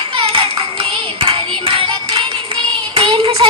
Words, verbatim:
തീർന്ന